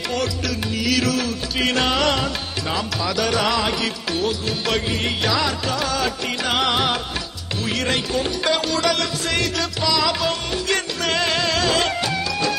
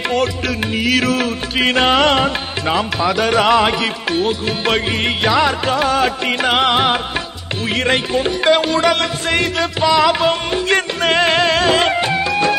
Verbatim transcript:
போட்டு நீரூற்றினான். நாம் பதராகி போகும் வழி யார் காட்டினார்? உயிரை கொண்ட உடல் செய்த பாவம் என்ன?